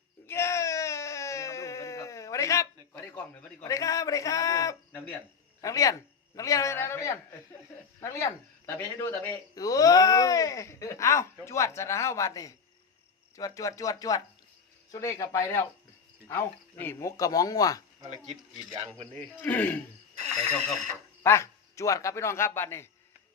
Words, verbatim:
เย้สวัสดีครับสวัสดีกล้องสวัสดีกล้องสวัสดีครับสวัสดีครับนักเรียนนักเรียนนักเรียนเลยนะนักเรียนนักเรียนตาเบให้ดูตาเบโอ้ยเอาจวดจะนะเฮ้าบัดนี่จวดจวดจวดจวดสุดเล็กกลับไปแล้วเอานี่มุกกระมองงัวภารกิจกีดยางคนนี้ไปเข้าเข้าไปจวดครับพี่น้องครับบัดนี่